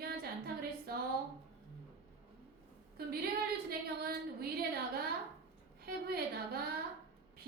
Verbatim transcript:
중요하지 않다 그랬어. 그럼 미래 완료 진행형은 will에다가 have에다가